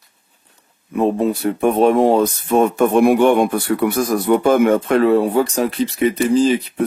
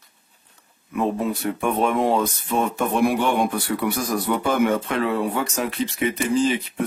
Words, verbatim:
Non bon, c'est pas vraiment, c'est pas vraiment grave, hein, parce que comme ça, ça se voit pas, mais après, le, on voit que c'est un clip qui a été mis et qui peut